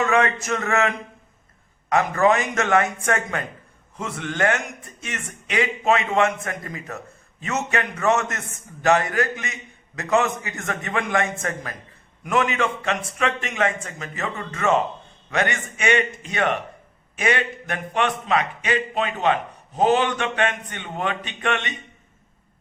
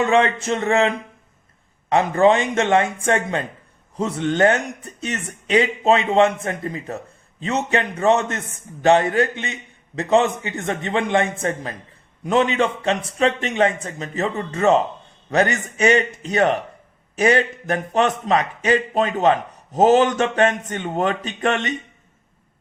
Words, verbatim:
Alright children, I am drawing the line segment whose length is eight point one centimeter. You can draw this directly because it is a given line segment. No need of constructing line segment. You have to draw. Where is eight here? eight, then first mark eight point one. Hold the pencil vertically.